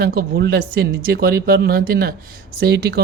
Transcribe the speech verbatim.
ତାଙ୍କ ଭୁଲଟା ସେ ନିଜେ କରିପାରୁନାହାନ୍ତି ନା, ସେଇଠି